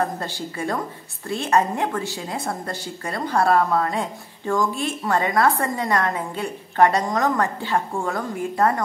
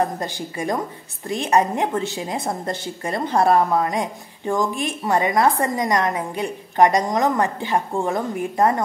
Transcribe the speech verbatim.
സന്ദർശിക്കലും സ്ത്രീ അന്യപുരുഷനെ സന്ദർശിക്കലും ഹറാമാണ്. രോഗി മരണാസന്നനാണെങ്കിൽ കടങ്ങളും മറ്റ് ഹക്കുകളും വീട്ടാൻ